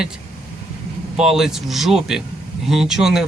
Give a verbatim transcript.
палець в жопі і нічого не